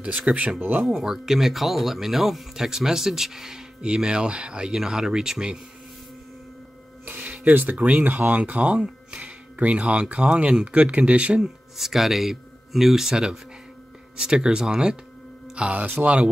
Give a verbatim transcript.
description below, or give me a call and let me know. Text message, email, uh, you know how to reach me. Here's the green Hong Kong. Green Hong Kong in good condition. It's got a new set of stickers on it. Uh, there's a lot of